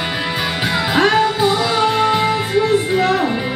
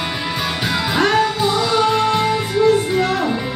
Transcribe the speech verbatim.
I once was lost